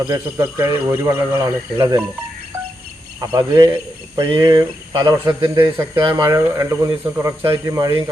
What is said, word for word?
പ്രദേശത്തൊക്കെ ഒരു വെള്ളങ്ങളാണ് ഉള്ളത് തന്നെ. അപ്പം അത് ഇപ്പോൾ ഈ കാലവർഷത്തിൻ്റെ ശക്തമായ മഴ രണ്ട് മൂന്ന് ദിവസം തുടർച്ചയായിട്ട് മഴയും